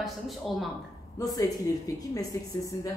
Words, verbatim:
başlamış olmam. Nasıl etkileri peki meslek sesinde?